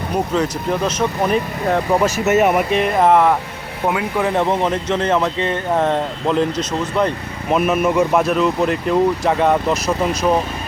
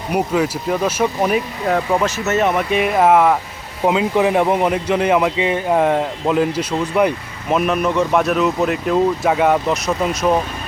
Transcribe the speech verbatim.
মুখ রয়েছে। প্রিয় দর্শক, অনেক প্রবাসী ভাইয়া আমাকে কমেন্ট করেন এবং অনেকজনেই আমাকে বলেন যে সবুজ ভাই, মন্নাননগর বাজারের উপরে কেউ জায়গা দশ শতাংশ